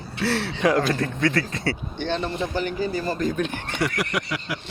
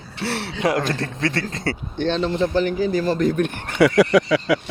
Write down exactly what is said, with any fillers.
Bitik-bitik. I-ano mo sa palengke, hindi mo bibili.